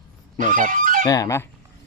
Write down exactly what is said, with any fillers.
เนี่ยครับแน่ไหม